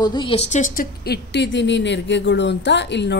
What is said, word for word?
ಎಷ್ಟೆಷ್ಟು ಇಟ್ಟಿದ್ದೀನಿ ನೆರಿಗೆಗಳು ಅಂತ ಇಲ್ಲಿ